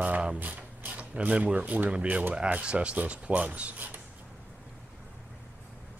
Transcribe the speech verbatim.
Um, and then we're, we're going to be able to access those plugs.